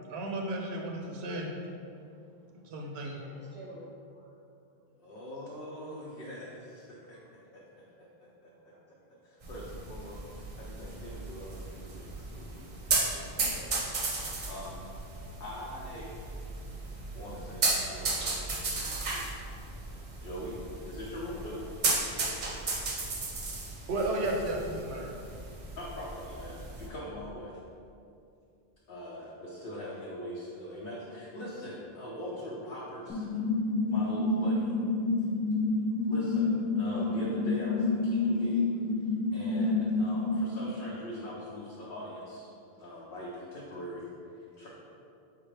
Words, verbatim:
I don't know if that shit wanted to say something. Oh, yes. First and foremost, I just think it was um, I want to say, Joey, is this your room, Joey? Well, oh, yes, yes, yes. Not probably, man. You come a long way. Uh, but still have many ways to go. Amen. Listen, uh, Walter Roberts, my old buddy. Listen, um, the other day I was in the Kingdom Gate, and um, for some strange reason I was moved to the audience uh, by a contemporary.